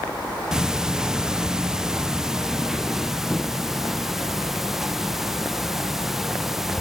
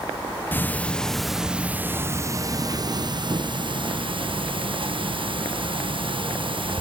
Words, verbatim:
(no speech)